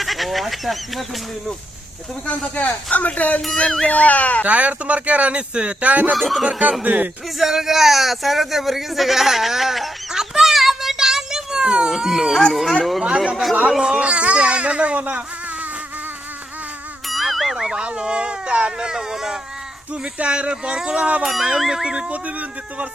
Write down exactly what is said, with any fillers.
ও আচ্ছা কিনা তুমি নো তুমি কান থাকে আমি টায়ার নিছেন গা টায়ার তোমার কেরা নিছে টায়ার না তোমার কান দে নিছেন গা সারাতে পড়ে গেছে গা আব্বা আমি টায়ার নেব নো নো নো ভালো টায়ার নেব না আব্বা ভালো টায়ার নেব না তুমি টায়ারের বরকলা হবা না এমনি তুমি প্রতিদিন তোমার